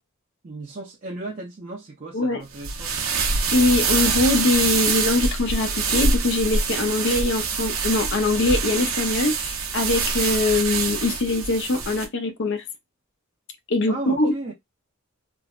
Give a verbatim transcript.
Une licence L E A, t'as dit? Non, c'est quoi ça? Ouais. C'est en gros des langues étrangères appliquées. Du coup, j'ai fait en anglais et en français. Non, en anglais et en espagnol avec euh, une spécialisation en affaires et commerce. Et du ah, coup, ok.